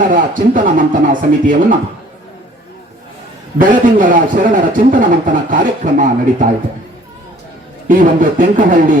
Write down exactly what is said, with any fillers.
ಚಿಂತನ ಮಂಥನ ಸಮಿತಿಯವನ್ನ ಬೆಳದಿಂಗಳ ಶರಣರ ಚಿಂತನ ಮಂಥನ ಕಾರ್ಯಕ್ರಮ ನಡೀತಾ ಇದೆ. ಈ ಒಂದು ತೆಂಕಹಳ್ಳಿ